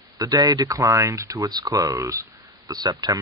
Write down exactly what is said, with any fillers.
The day declined to its close. The September